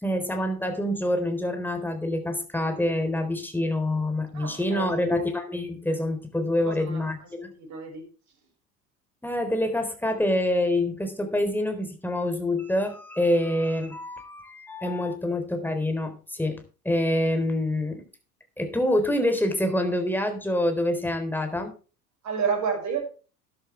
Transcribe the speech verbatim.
Eh, siamo andati un giorno in giornata a delle cascate là vicino, ma Ah, vicino okay. relativamente, son tipo due Cosa ore di dove cosa sei macchina. finita, vedi? Eh, delle cascate in questo paesino che si chiama Osud, e è molto molto carino, sì. Ehm, e tu, tu invece il secondo viaggio dove sei andata? Allora guarda, io